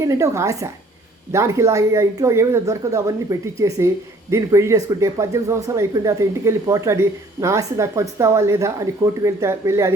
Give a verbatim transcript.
ఏంటంటే ఒక ఆశ. దానికి ఇలా ఇంట్లో ఏమైనా దొరకదో అవన్నీ పెట్టించేసి దీన్ని పెళ్లి చేసుకుంటే పద్దెనిమిది సంవత్సరాలు అయిపోయిన తర్వాత ఇంటికి వెళ్ళి పోట్లాడి నా ఆస్తి నాకు పంచుతావా లేదా అని కోర్టుకు వెళ్తే వెళ్ళి